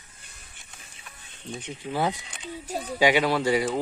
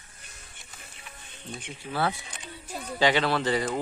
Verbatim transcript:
দেশি কি মাছ প্যাকেটের মধ্যে রেখে